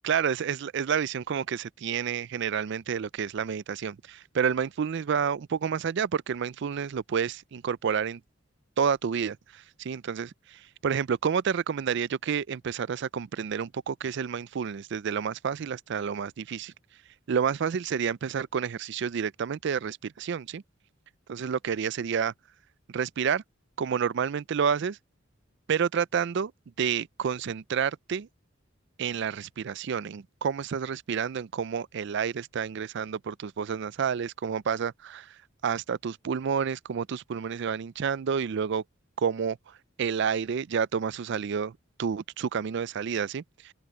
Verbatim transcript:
Claro, es, es, es la visión como que se tiene generalmente de lo que es la meditación, pero el mindfulness va un poco más allá porque el mindfulness lo puedes incorporar en toda tu vida, ¿sí? Entonces, por ejemplo, ¿cómo te recomendaría yo que empezaras a comprender un poco qué es el mindfulness, desde lo más fácil hasta lo más difícil? Lo más fácil sería empezar con ejercicios directamente de respiración, ¿sí? Entonces lo que haría sería respirar como normalmente lo haces, pero tratando de concentrarte en la respiración, en cómo estás respirando, en cómo el aire está ingresando por tus fosas nasales, cómo pasa hasta tus pulmones, cómo tus pulmones se van hinchando y luego cómo el aire ya toma su salido, tu- su camino de salida, ¿sí?